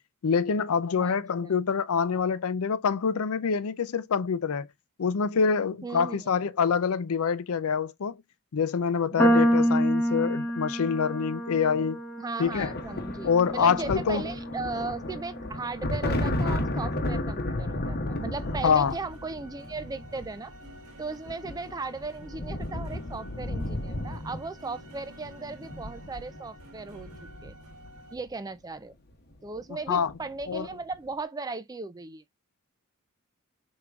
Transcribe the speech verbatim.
लेकिन अब जो है कंप्यूटर आने वाले टाइम देखो, कंप्यूटर में भी ये नहीं कि सिर्फ कंप्यूटर है, उसमें फिर काफी हम्म। सारी अलग अलग डिवाइड किया गया है उसको। जैसे मैंने बताया, data science, machine learning, AI. हाँ ठीक है। हाँ समझी। और मतलब आजकल जैसे तो पहले अ, सिर्फ एक हार्डवेयर होता था और सॉफ्टवेयर कंप्यूटर होता था। मतलब पहले के हाँ हम कोई इंजीनियर देखते थे ना, तो उसमें सिर्फ एक हार्डवेयर इंजीनियर था और एक सॉफ्टवेयर इंजीनियर था। अब वो सॉफ्टवेयर के अंदर भी बहुत सारे सॉफ्टवेयर हो चुके हैं, ये कहना चाह रहे हो? तो उसमें भी हाँ। पढ़ने के लिए और मतलब बहुत वैरायटी हो गई है।